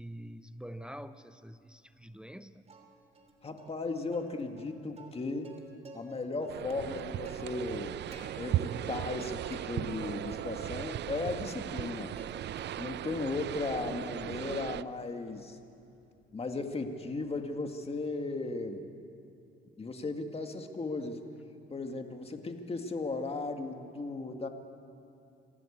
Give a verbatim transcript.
burnouts, essas, esse tipo de doença? Rapaz, eu acredito que a melhor forma de você evitar esse tipo de situação é a disciplina. Não tem outra maneira mais, mais efetiva de você, de você evitar essas coisas. Por exemplo, você tem que ter seu horário do, da